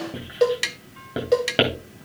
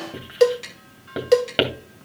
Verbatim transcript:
(no speech)